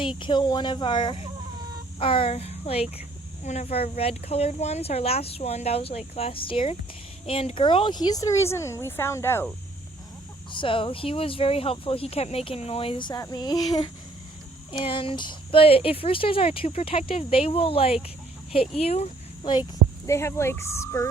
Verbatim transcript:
We kill one of our, our like, one of our red colored ones, our last one, that was like last year. And Girl, he's the reason we found out. So he was very helpful. He kept making noise at me. and, but if roosters are too protective, they will like hit you. Like, they have like spurs.